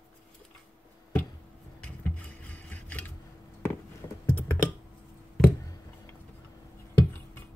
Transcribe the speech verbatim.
(no speech)